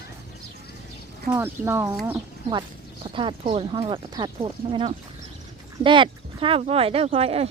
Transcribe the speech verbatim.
ฮอดน้องวัดพระธาตุโพนฮอดวัดพระธาตุโพนไม่น้องแดดข้าวปล่อยเด้อพลอยเอ้ย